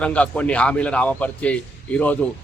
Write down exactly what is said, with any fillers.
హామీలను అమలుపరిచి ఈరోజు